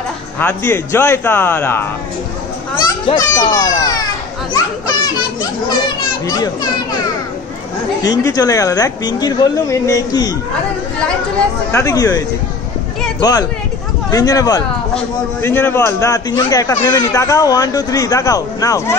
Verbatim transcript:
हाथ दिए जय तारा जय तारा ভিডিও পিঙ্কি চলে গেল দেখ পিঙ্কির বললাম এ নেকি তাতে কি হয়েছে বল তিনজনে বল তিনজনে বল না তিনজনকে একটা ফ্রেমে নি তাকাও ওয়ান টু থ্রি তাকাও নাও